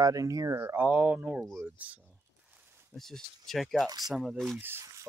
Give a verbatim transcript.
right in here are all Norwoods. So let's just check out some of these